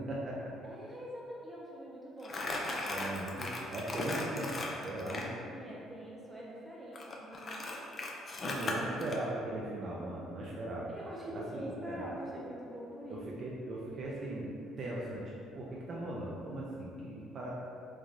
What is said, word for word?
Eh, sama dia um filme muito bom. É, tem isso, é diferente, mas Assim, eu não esperava aquele final, mano. Não esperava. eu acho que ninguém Assim, é, esperava, achei muito bom por eu isso. fiquei, eu fiquei assim, tenso, né? Tipo, pô, o que que tá rolando? Como assim? Que, que parada